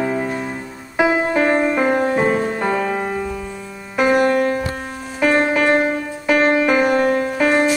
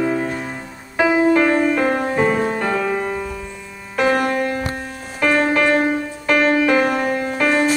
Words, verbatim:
(no speech)